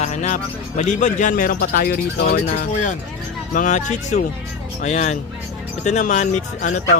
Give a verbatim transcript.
hanap. Maliban dyan, meron pa tayo rito na mga Shih Tzu. Ayan. Ito naman, mix, ano to,